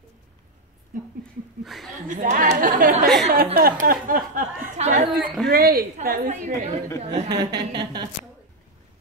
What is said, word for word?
That was great. That was great.